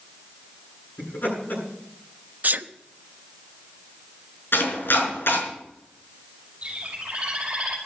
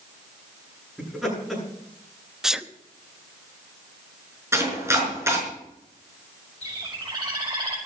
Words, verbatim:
(no speech)